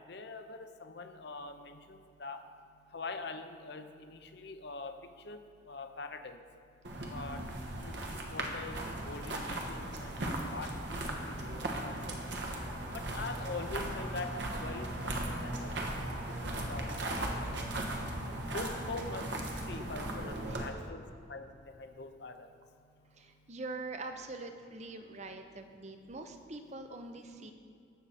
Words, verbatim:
Wherever someone uh, mentions the Hawaii Island as initially uh, pictured uh, paradise. But I've always felt that Hawaii there's so much history, culture, and natural surprises behind those islands. You're absolutely right, Navneet. Most people only see